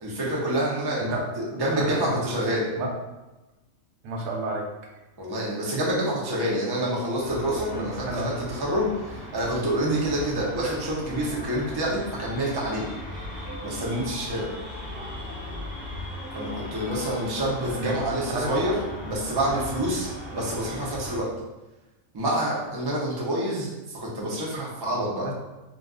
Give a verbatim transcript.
الفكرة كلها ان انا طب جنب الجامعة كنت شغال. ما, ما شاء الله عليك. والله بس جنب الجامعة كنت شغال، يعني انا لما خلصت الدراسة ولما خدت حلو. شهادة التخرج انا كنت اوريدي كده كده واخد شوط كبير في الكارير بتاعي فكملت عليه، ما استنيتش الشهادة. انا كنت مثلا شاب في جامعة لسه ايوه. صغير بس بعمل فلوس بس بصرفها في نفس الوقت، مع ان انا كنت بايظ فكنت بصرفها في عبط بقى.